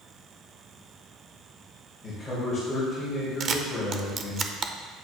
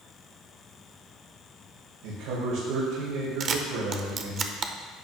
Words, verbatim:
It covers thirteen acres of trail